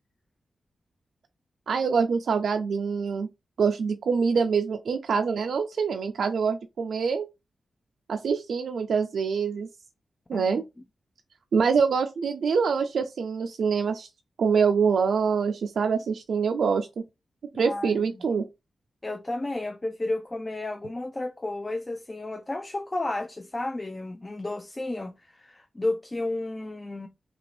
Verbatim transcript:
Ah, eu gosto de um salgadinho, gosto de comida mesmo em casa, né, não no cinema, em casa eu gosto de comer assistindo muitas vezes, né. Mas eu gosto de de lanche, assim, no cinema, assis comer algum lanche, sabe, assistindo, eu gosto. Eu prefiro. E tu? Eu também, eu prefiro comer alguma outra coisa, assim, ou até um chocolate, sabe, um um docinho, do que um